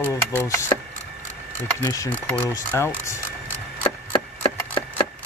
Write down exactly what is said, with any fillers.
all of those ignition coils out.